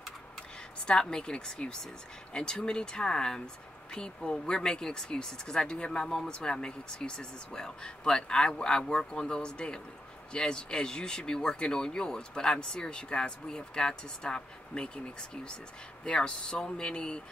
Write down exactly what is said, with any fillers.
Stop making excuses. And too many times, people, we're making excuses, because I do have my moments when I make excuses as well. But I, I work on those daily, as, as you should be working on yours. But I'm serious, you guys. We have got to stop making excuses. There are so many